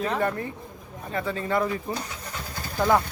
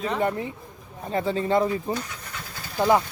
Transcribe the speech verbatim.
आम्ही आणि आता निघणार आहोत इथून. चला